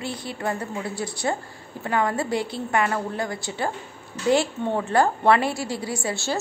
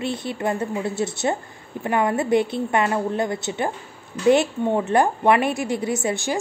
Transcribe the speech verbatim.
Pre heat வந்து முடிஞ்சிருச்சு. இப்போ நான் வந்து பேக்கிங் பேனை உள்ளே வச்சுட்டு பேக் மோடில் ஒன் எயிட்டி டிகிரி செல்சியஸ்